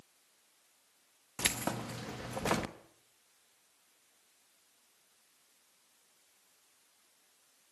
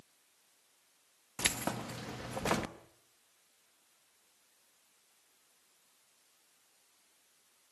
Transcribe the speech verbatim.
(no speech)